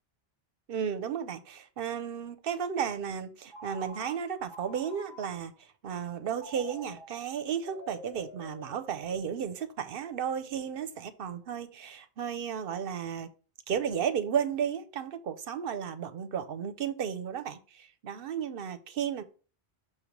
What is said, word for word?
Ừm, đúng rồi bạn. Ờm, cái vấn đề mà, à, mình thấy nó rất là phổ biến á là, ờ, đôi khi á nha, cái ý thức về cái việc mà bảo vệ, giữ gìn sức khỏe á, đôi khi nó sẽ còn hơi hơi, ơ, gọi là, kiểu là, dễ bị quên đi á, trong cái cuộc sống, gọi là, bận rộn, kim tiền đồ đó bạn. Đó, nhưng mà khi mà